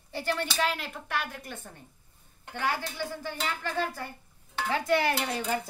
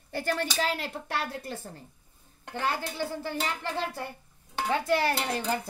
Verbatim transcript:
याच्यामध्ये काय नाही, फक्त अद्रक लसण आहे. तर अद्रक लसण तर हे आपला घरचा आहे, घरचा आहे घरचा